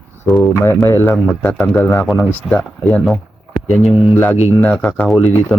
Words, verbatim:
So may may lang magtatanggal na ako ng isda. Ayan oh. Yan yung laging nakakahuli dito